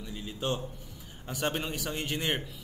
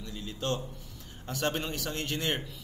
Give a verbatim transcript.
nalilito. Ang sabi ng isang engineer,